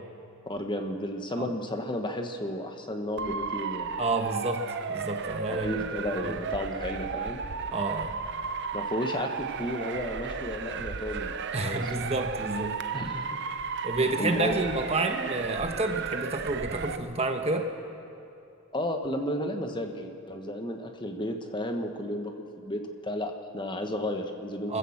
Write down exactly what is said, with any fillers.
حوار جامد السمك بصراحة، أنا بحسه أحسن نوع بروتين يعني. اه بالظبط بالظبط خفيف يعني. كده ويبقى طعمه حلو، فاهم؟ اه ما فيهوش عك كتير، هو مشوي يا مقلي يا طاجن خلاص. بالظبط بالظبط. ب- بتحب اكل انت المطاعم آه، اكتر؟ بتحب تخرج تاكل في المطاعم وكده؟ اه لما بلاقي مزاج، لو زهقان من اكل البيت فاهم، وكل يوم باكل في البيت وبتاع، لا انا عايز اغير، انزل يوم